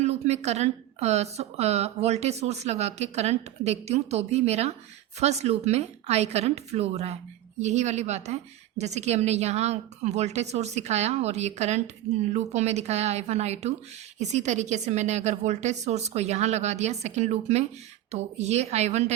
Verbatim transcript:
Loop में current voltage source लगा के करंट देखती हूँ तो भी मेरा फर्स्ट लूप में आई करंट फ्लो हो रहा है। यही वाली बात है, जैसे कि हमने यहाँ वोल्टेज सोर्स दिखाया और ये करंट लूपों में दिखाया आई वन आई टू। इसी तरीके से मैंने अगर वोल्टेज सोर्स को यहाँ लगा दिया सेकंड लूप में तो ये आई वन